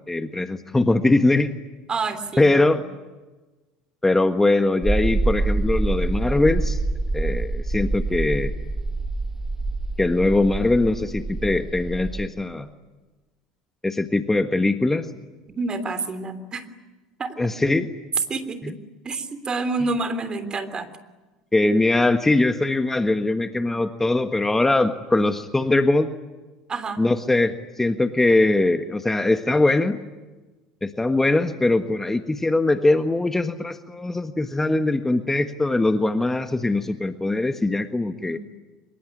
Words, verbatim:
empresas como Disney, Ay, sí, no. pero, pero bueno, ya ahí, por ejemplo, lo de Marvels, eh, siento que, que el nuevo Marvel, no sé si a ti te, te enganche esa, ese tipo de películas. Me fascinan. Sí, Sí. Todo el mundo Marvel me encanta. genial, sí, yo estoy igual, yo, yo me he quemado todo, pero ahora con los Thunderbolt, no Ajá. sé, siento que, o sea, está buena, están buenas, pero por ahí quisieron meter muchas otras cosas que se salen del contexto de los guamazos y los superpoderes y ya como que